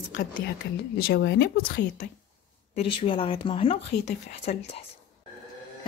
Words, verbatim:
تقادي هكا الجوانب وتخيطي، ديري شويه لاغيطمون هنا وخيطي حتى لتحت.